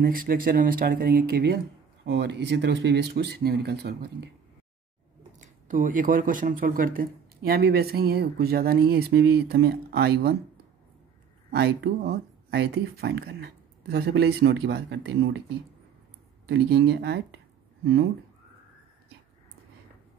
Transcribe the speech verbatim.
Next lecture में हम start करेंगे केवीएल और इसी तरह उस पर बेस्ड कुछ न्यूमेरिकल सॉल्व करेंगे। तो एक और क्वेश्चन हम सॉल्व करते हैं। यहाँ भी वैसे ही है, कुछ ज़्यादा नहीं है। इसमें भी हमें आई वन आई टू और आई थ्री फाइंड करना है। तो सबसे पहले इस नोड की बात करते हैं, नोड ए। तो लिखेंगे एट नोड